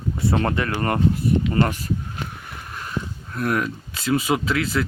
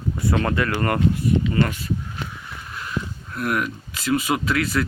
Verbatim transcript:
Ця модель у нас у нас сімсот тридцять